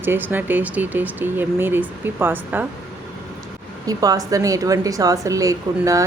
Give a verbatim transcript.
చేసిన tasty tasty యమ్మీ recipe pasta. ఈ పాస్తాను ఎటువంటి సాసులు లేకుండా